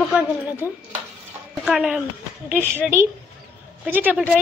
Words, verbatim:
உட்காந்துள்ளது. இதுக்கான dish ready. Vegetable rice